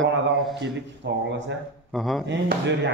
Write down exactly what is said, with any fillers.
Xonadon keldik, xudo xolasa. Eng zo'r